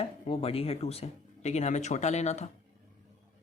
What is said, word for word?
वो बड़ी है टू से, लेकिन हमें छोटा लेना था।